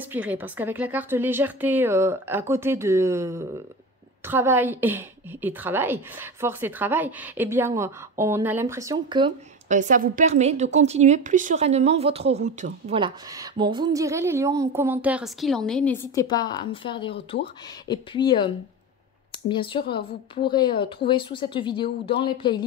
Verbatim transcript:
respirer parce qu'avec la carte légèreté euh, à côté de travail et, et travail, force et travail, eh bien euh, on a l'impression que euh, ça vous permet de continuer plus sereinement votre route. Voilà. Bon, vous me direz les lions en commentaire ce qu'il en est, n'hésitez pas à me faire des retours. Et puis, euh, bien sûr, vous pourrez euh, trouver sous cette vidéo ou dans les playlists